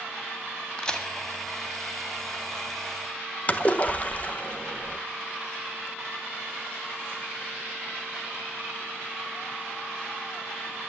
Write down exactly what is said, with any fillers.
(no speech)